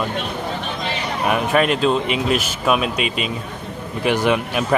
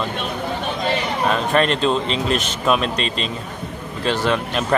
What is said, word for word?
I'm trying to do English commentating because um, I'm